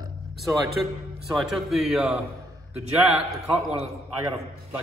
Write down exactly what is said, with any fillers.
So I took so I took the uh, the jack, the cut one of the, I got a like